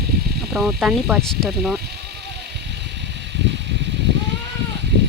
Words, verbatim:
அப்புறம் தண்ணி பாய்ச்சிட்டு இருந்தோம்.